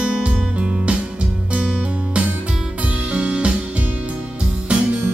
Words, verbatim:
(no speech)